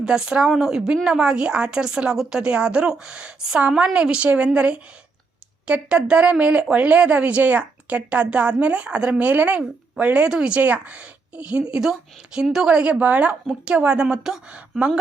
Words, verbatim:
ದಸರಾವನ್ನು ವಿಭಿನ್ನವಾಗಿ ಆಚರಿಸಲಾಗುತ್ತದೆ. ಆದರೂ ಸಾಮಾನ್ಯ ವಿಷಯವೆಂದರೆ ಕೆಟ್ಟದ್ದರ ಮೇಲೆ ಒಳ್ಳೆಯದ ವಿಜಯ, ಕೆಟ್ಟದ್ದಾದಮೇಲೆ ಅದರ ಮೇಲೇ ಒಳ್ಳೆಯದು ವಿಜಯ. ಇದು ಹಿಂದೂಗಳಿಗೆ ಬಹಳ ಮುಖ್ಯವಾದ ಮತ್ತು ಮಂಗಳ